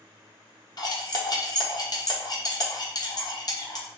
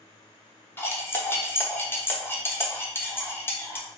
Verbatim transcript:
(no speech)